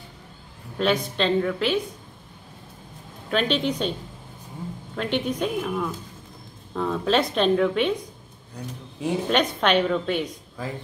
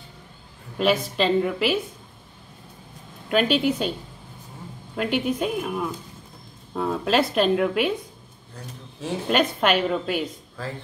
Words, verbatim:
plus ten rupees. twenty ती सही. twenty ती सही. हाँ. Uh, plus ten rupees. ten rupees. Plus five rupees. five.